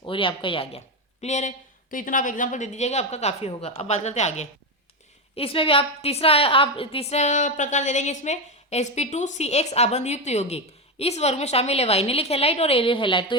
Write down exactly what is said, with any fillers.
और ये आपका ये आ गया। क्लियर है? तो इतना आप एग्जाम्पल दे दीजिएगा, आपका काफ़ी होगा। अब बात करते हैं आगे। इसमें भी आप तीसरा आप तीसरा प्रकार दे देंगे इसमें S P to C x आबंध युक्त यौगिक। इस वर्ग में शामिल है वाइनिलिक हैलाइड और एल्डिहाइड हैलाइड। तो